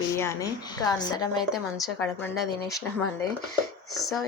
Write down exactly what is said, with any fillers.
బిర్యానీ ఇంకా అందరం అయితే మంచిగా కడుపు నిండా తినేసినామండి. సో